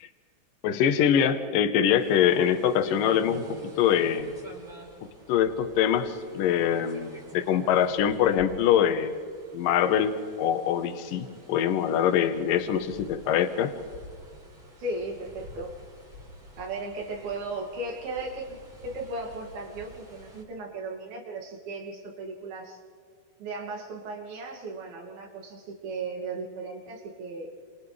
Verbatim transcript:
Pues sí, Silvia, eh, quería que en esta ocasión hablemos un poquito de, un poquito de estos temas de, de comparación, por ejemplo, de Marvel o, o D C. Podríamos hablar de, de eso, no sé si te parezca. Sí, perfecto. A ver, ¿en qué te puedo, qué, qué, qué- qué te puedo aportar yo? Porque no es un tema que domine, pero sí que he visto películas de ambas compañías y bueno, alguna cosa sí que veo diferente, así que